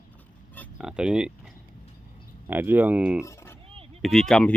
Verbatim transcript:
ตอนนี้เรื่องพิธีกรรม